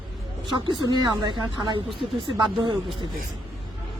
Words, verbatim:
সবকিছু নিয়ে আমরা এখানে থানায় উপস্থিত হয়েছি, বাধ্য হয়ে উপস্থিত হয়েছি।